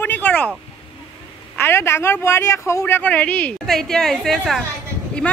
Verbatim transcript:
আপুনি কৰক আৰু ডাঙৰ বুৱাৰীয়ে খৌৰাকৰ হেৰি এতিয়া আহিছে চা